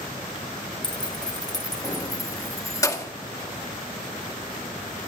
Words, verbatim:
(no speech)